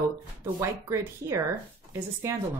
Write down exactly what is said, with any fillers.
The white grid here is a standalone.